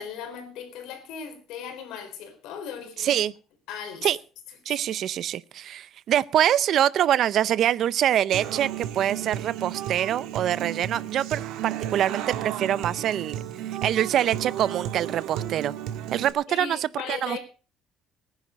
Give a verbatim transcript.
La manteca es la que es de animal, ¿cierto? De origen. Sí, Ah, listo. sí, sí, sí, sí, sí, sí. Después, lo otro, bueno, ya sería el dulce de leche, que puede ser repostero o de relleno. Yo per- particularmente prefiero más el, el dulce de leche común que el repostero. El repostero no sé ¿Y por cuál qué es no me... la,